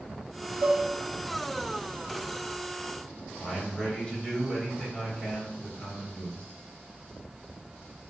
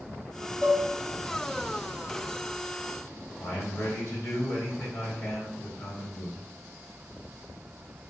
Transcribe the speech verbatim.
I am ready to do anything I can to come and do it.